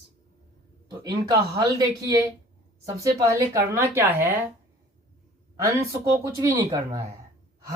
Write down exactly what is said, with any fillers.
तो इनका हल देखिए, सबसे पहले करना क्या है, अंश को कुछ भी नहीं करना है,